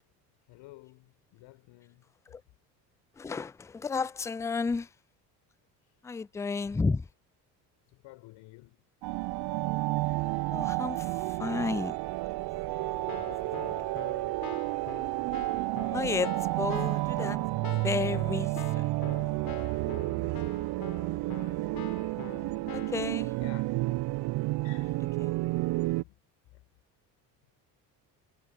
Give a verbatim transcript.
Hello, good afternoon. Good afternoon. How you doing? Super good, and you? Oh, I'm fine. Not yet, but we will do that very soon. Okay. Yeah, Okay. yeah.